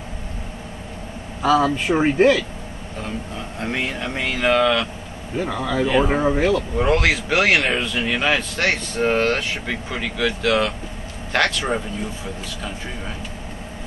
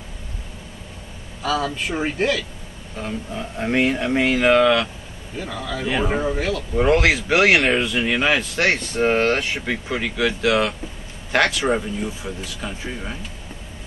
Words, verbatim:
I'm sure he did. Um, I mean, I mean, uh, you know, I, or they're available. With all these billionaires in the United States, uh, that should be pretty good uh, tax revenue for this country, right?